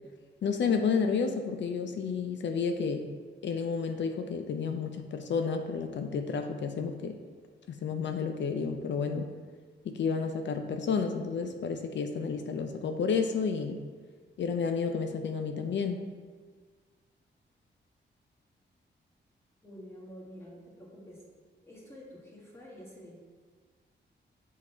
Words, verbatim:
No sé, me pone nerviosa porque yo sí sabía que él en un momento dijo que teníamos muchas personas, pero la cantidad de trabajo que hacemos, que hacemos más de lo que deberíamos, pero bueno, y que iban a sacar personas, entonces parece que ya está en la lista, lo sacó por eso y, y ahora me da miedo que me saquen a mí también. Uy, mi amor, mira, no te preocupes. Esto de tu jefa ya se